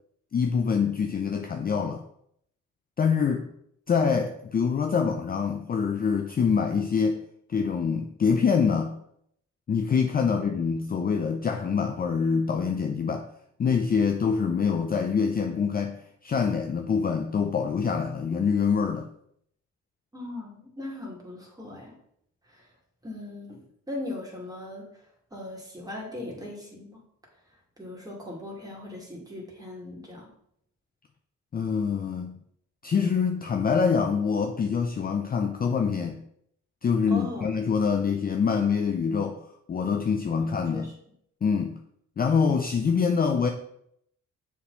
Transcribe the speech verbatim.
一部分剧情给它砍掉了。但是在比如说在网上，或者是去买一些这种碟片呢，你可以看到这种所谓的加长版或者是导演剪辑版，那些都是没有在院线公开上演的部分都保留下来了，原汁原味儿的。哦，那很不错哎。嗯，那你有什么呃喜欢的电影类型吗？比如说恐怖片或者喜剧片这样。嗯，其实坦白来讲，我比较喜欢看科幻片，就是你刚哦，才说的那些漫威的宇宙，我都挺喜欢看的。确实。嗯，然后喜剧片呢，我